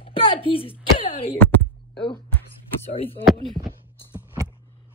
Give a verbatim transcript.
Bad pieces, get out of here. Oh, sorry phone.